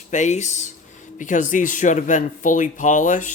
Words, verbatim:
space, because these should have been fully polished.